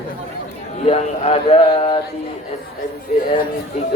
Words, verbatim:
yang ada di S M P N tiga